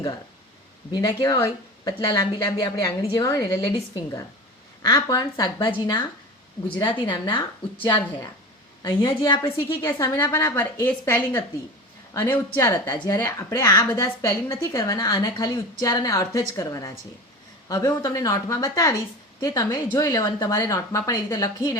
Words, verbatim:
Finger, ભીંડા કેવા હોય? પતલા લાંબી લાંબી આપણી આંગળી જેવા હોય ને, એટલે લેડીઝ ફિંગર. આ પણ શાકભાજીના ગુજરાતી નામના ઉચ્ચાર થયા. અહીંયા જે આપણે શીખી કે સામેના પાના પર એ સ્પેલિંગ હતી અને ઉચ્ચાર હતા, જ્યારે આપણે આ બધા સ્પેલિંગ નથી કરવાના, આના ખાલી ઉચ્ચાર અને અર્થ જ કરવાના છે. હવે હું તમને નોટમાં બતાવીશ, તે તમે જોઈ લો અને તમારે નોટમાં પણ એ રીતે લખીને